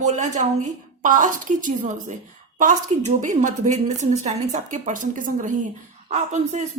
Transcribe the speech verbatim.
बोलना चाहूंगी पास्ट की चीजों से, पास्ट की जो भी मतभेद मिसअंडरस्टैंडिंग्स आपके पर्सन के संग रही हैं, आप उनसे इस